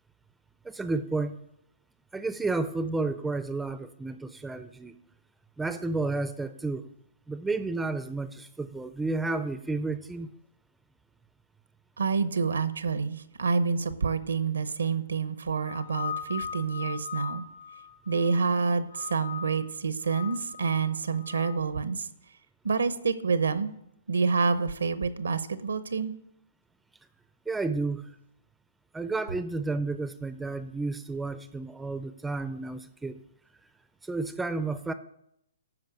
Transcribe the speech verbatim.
That's a good point. I can see how football requires a lot of mental strategy. Basketball has that too, but maybe not as much as football. Do you have a favorite team? I do actually. I've been supporting the same team for about fifteen years now. They had some great seasons and some terrible ones, but I stick with them. Do you have a favorite basketball team? Yeah, I do. I got into them because my dad used to watch them all the time when I was a kid. So it's kind of a fa-